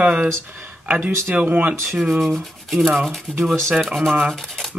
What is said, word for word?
because I do still want to, you know, do a set on my